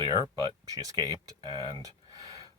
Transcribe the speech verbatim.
earlier, but she escaped, and